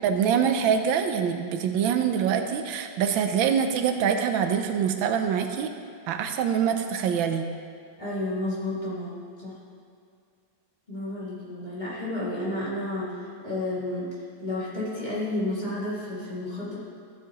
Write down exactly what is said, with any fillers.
فبنعمل حاجة يعني بتبنيها من دلوقتي، بس هتلاقي النتيجة بتاعتها بعدين في المستقبل معاكي أحسن مما تتخيلي. ايوه مظبوط طبعا صح. برافو عليكي والله، لأ حلو أوي. أنا أنا آمم، لو احتجتِ أي مساعدة في في المخطط